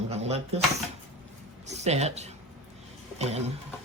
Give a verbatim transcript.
I'm gonna let this set and